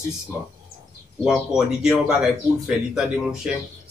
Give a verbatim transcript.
Ou encore, il y a un bagage pour le faire, l'état de mon chien.